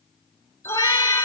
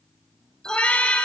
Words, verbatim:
(no speech)